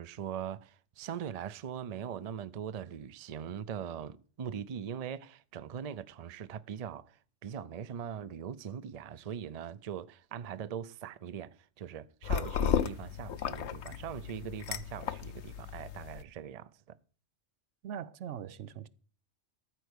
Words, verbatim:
说相对来说没有那么多的旅行的目的地，因为整个那个城市它比较比较没什么旅游景点，所以呢就安排的都散一点，就是上午去一个地方，下午去一个地方，上午去一个地方，下午去一个地方，哎，大概是这个样子的。那这样的行程